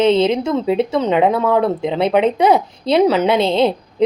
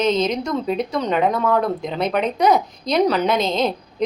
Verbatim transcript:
எரிந்தும் பிடித்தும் நடனமாடும் திறமை படைத்த என் மன்னனே,